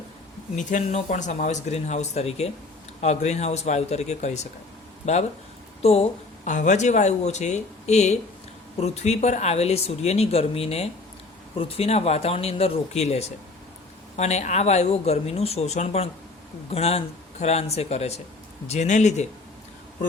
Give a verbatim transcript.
મિથેનનો પણ સમાવેશ green house તરીકે ગ્રીન હાઉસ વાયુ તરીકે કરી શકાય. બરાબર. તો આવા જે વાયુઓ છે એ પૃથ્વી પર આવેલી સૂર્યની ગરમીને પૃથ્વીના વાતાવરણની અંદર રોકી લે છે અને આ વાયુઓ ગરમીનું શોષણ પણ ઘણા ખરા અંશે કરે છે, જેને લીધે